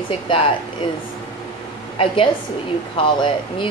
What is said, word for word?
music that is, I guess what you call it, music